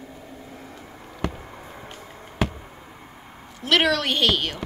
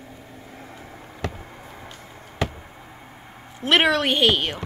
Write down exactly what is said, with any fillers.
Literally hate you.